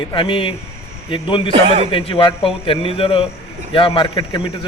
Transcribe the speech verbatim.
आम्ही एक दोन दिवसामध्ये त्यांची वाट पाहू. त्यांनी जर या मार्केट कमिटीचं